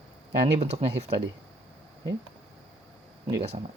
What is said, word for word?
Nah, ini bentuknya H I F tadi. Oke. Ini juga sama.